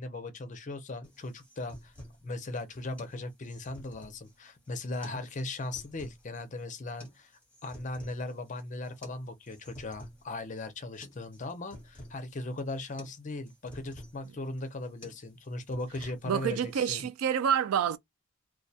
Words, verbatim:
anne baba çalışıyorsa çocuk da mesela çocuğa bakacak bir insan da lazım. Mesela herkes şanslı değil. Genelde mesela anneanneler, babaanneler falan bakıyor çocuğa aileler çalıştığında ama herkes o kadar şanslı değil. Bakıcı tutmak zorunda kalabilirsin. Sonuçta o bakıcıya para Bakıcı vereceksin. teşvikleri var bazı